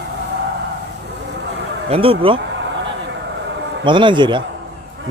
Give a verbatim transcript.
எந்த ஊர் ப்ரோ? மதனாஞ்சேரியா?